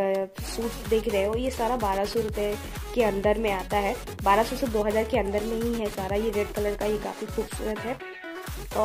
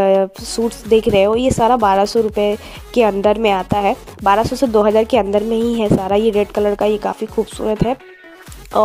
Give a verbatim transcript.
Suits देख रहे हो, ये सारा बारह सौ रुपये के अंदर में आता है। बारह सौ से दो हज़ार के अंदर में ही है सारा। ये रेड कलर का, ये काफ़ी खूबसूरत है।